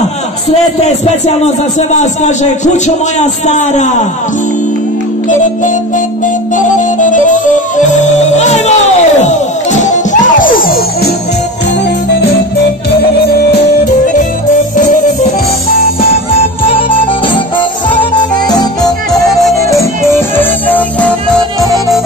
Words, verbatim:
Srete specijalno za sve vas kaže kućo moja stara. Ajmo!